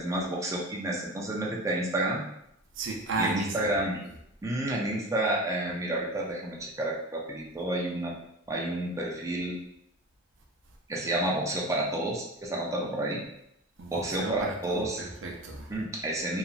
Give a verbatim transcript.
más boxeo fitness, entonces métete a Instagram. Sí, ah, en Instagram. Mmm, en Insta, eh, mira, ahorita déjame checar rapidito, hay, una, hay un perfil que se llama Boxeo para Todos, que está anotado por ahí. Boxeo para Todos. Perfecto. Es en